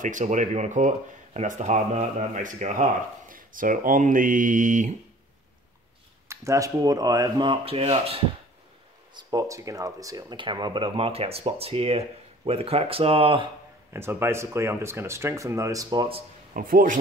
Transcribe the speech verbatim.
or whatever you want to call it, and that's the hard nut, that makes it go hard. So on the dashboard I have marked out spots, you can hardly see it on the camera, but I've marked out spots here where the cracks are, and so basically I'm just going to strengthen those spots. Unfortunately,